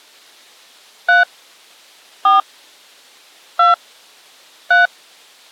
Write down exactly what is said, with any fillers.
(no speech)